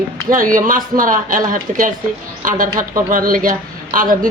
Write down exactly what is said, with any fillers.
মাছ মারা এলাহার থেকে আসছি আধার কার্ড করবার লেগা আধার